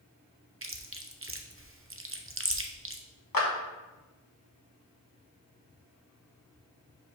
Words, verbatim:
(no speech)